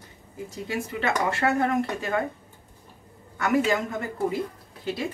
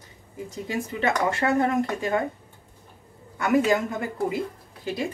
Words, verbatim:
এই চিকেন স্টুটা অসাধারণ খেতে হয়। আমি যেমনভাবে করি সেটাই